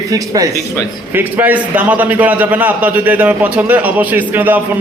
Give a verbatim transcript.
Fixed price fixed price fixed price দামাদামি করা যাবে না। আপনার যদি এই দামে পছন্দ হয় অবশ্যই স্ক্রিনে দেওয়া ফোন